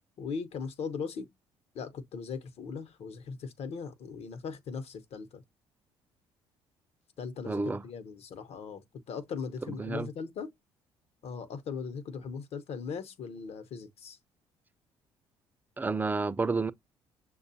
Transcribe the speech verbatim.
وكمستوى دراسي، لا كنت بذاكر في أولى وذاكرت في تانية ونفخت نفسي في تالتة. في تالتة أنا ذاكرت الله. جامد الصراحة. اه كنت أكتر مادتين طب ده بحبهم في حلو. تالتة. اه أكتر مادتين كنت بحبهم في تالتة الماس والفيزيكس. انا برضو